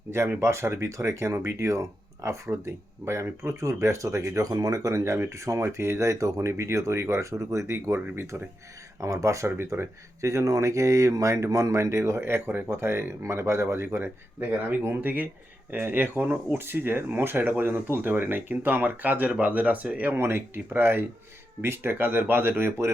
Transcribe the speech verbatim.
যে আমি বাসার ভিতরে কেন ভিডিও আপলোড দিই। ভাই আমি প্রচুর ব্যস্ত থাকি, যখন মনে করেন যে আমি একটু সময় পেয়ে যাই তখনই ভিডিও তৈরি করা শুরু করে দিই ঘরের ভিতরে, আমার বাসার ভিতরে। সেই জন্য অনেকেই মাইন্ড মন মাইন্ডে এ করে, কথায় মানে বাজাবাজি করে। দেখেন আমি ঘুম থেকে এখন উঠছি যে মশারিটা পর্যন্ত তুলতে পারি নাই, কিন্তু আমার কাজের বাজেট আছে এমন একটি প্রায় বিশটা কাজের বাজেট হয়ে পড়ে